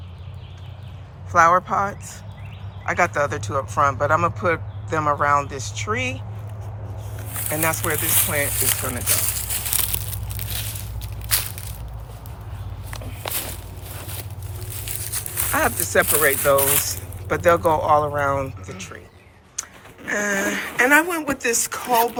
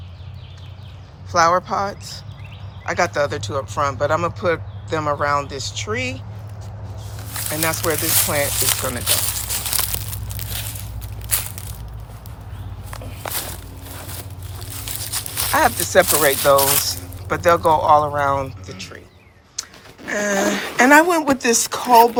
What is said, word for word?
flower pots. I got the other two up front, but I'm gonna put them around this tree, and that's where this plant is gonna go. I have to separate those, but they'll go all around the tree. Uh, and I went with this cobalt